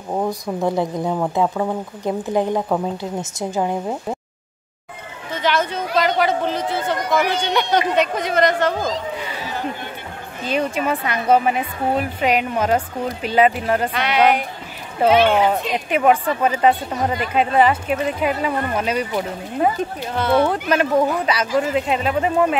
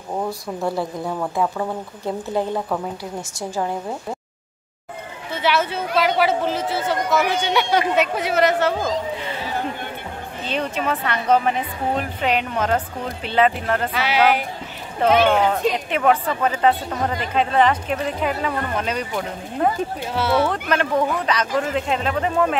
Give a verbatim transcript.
बहुत सुंदर लगे मत आपण मन को केमती लगे कमेंट निश्चय जनइबे। तू जाऊ जो कड़ कड़ बुलुचु सब करूछु ना देखु जी बरा सब ये होची मो सांग माने स्कूल फ्रेंड मोर स्कूल पिला दिनर सांग तो एते वर्ष पर ता से तुमरा देखाइ देला लास्ट केबे देखाइ देला मोर मने भी पडुनी ना बहुत माने बहुत आगरु देखाइ देला बोले मो